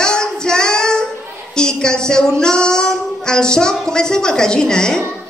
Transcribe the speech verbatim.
Ja, i que el seu nom, el so comença igual que Gina, eh?